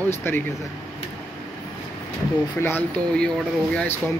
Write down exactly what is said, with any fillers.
इस तरीके से। तो फ़िलहाल तो ये ऑर्डर हो गया, इसको हम